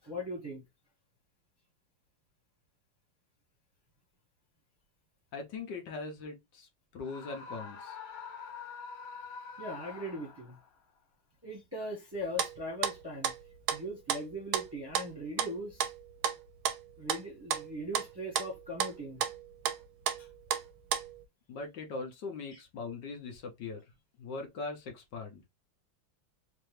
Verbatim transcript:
What do you think? I think it has its pros and cons. Yeah, I agreed with you. It uh, saves travel time, gives flexibility, and reduce, redu- reduce stress of commuting. But it also makes boundaries disappear. Work hours expand.